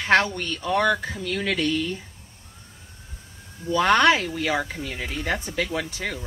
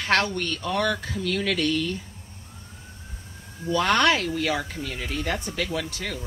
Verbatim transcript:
how we are community, why we are community. That's a big one too, right?